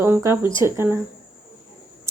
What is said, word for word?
ᱚᱱᱠᱟ ᱵᱩᱡᱷᱟᱹᱜ ᱠᱟᱱᱟ।